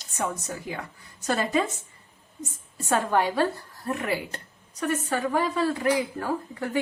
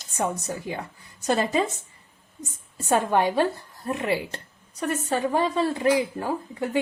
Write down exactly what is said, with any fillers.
is also here. So that is survival rate. So the survival rate, no, it will be